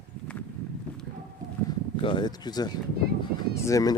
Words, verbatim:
Gayet güzel. Zemini